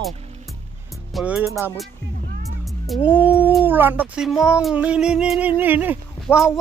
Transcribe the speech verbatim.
ơi nào mới u làn đặc xi măng, ni ni ni ni ni wow.